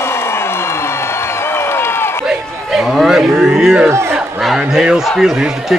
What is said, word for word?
All right, we're here. Ryan Hales Field. Here's the kick.